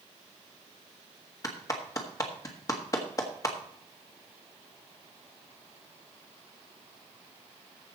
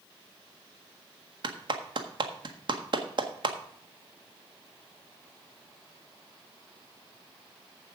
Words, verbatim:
(no speech)